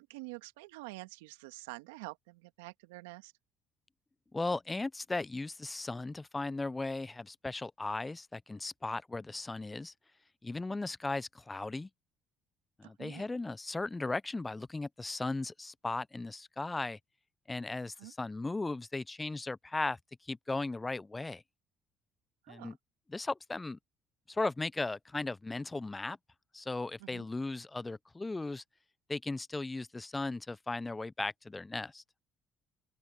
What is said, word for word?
Can you explain how ants use the sun to help them get back to their nest? Well, ants that use the sun to find their way have special eyes that can spot where the sun is, even when the sky's cloudy. Uh, they head in a certain direction by looking at the sun's spot in the sky. And as the Mhm. sun moves, they change their path to keep going the right way. Huh. And this helps them sort of make a kind of mental map. So if they Mhm. lose other clues, they can still use the sun to find their way back to their nest.